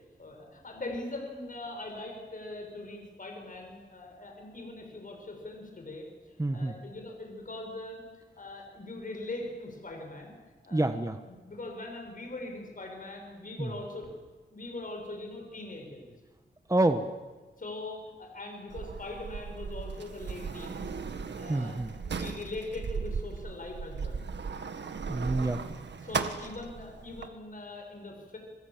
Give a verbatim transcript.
Uh, the reason uh, I liked uh, to read Spider-Man, uh, and even if you watch the films today, uh, Hmm. you know, it's because uh, uh, you relate to Spider-Man. Yeah, Uh, yeah. because when we were reading Spider-Man, we were also we were also you know teenagers. Oh. So, and because Spider-Man was also the late teens, uh, we related to his social life as well. Yeah. So even even uh, in the fifth